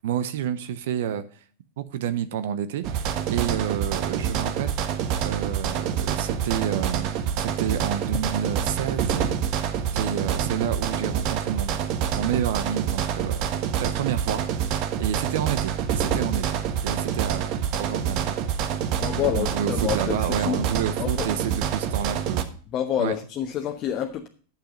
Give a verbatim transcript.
Moi aussi, je me suis fait euh, beaucoup d'amis pendant l'été et euh, je me rappelle, euh, c'était euh, c'était en deux mille seize et euh, c'est là où j'ai rencontré mon, mon meilleur ami donc euh, la première fois et c'était en été et c'était en été et c'était euh, au Portugal. Bah On voilà, jouait au foot finalement, en fait, là-bas, c'est ouais, on tout. jouait au foot et c'est depuis ce temps-là que Bah voilà, ouais, c'est une saison qui est un peu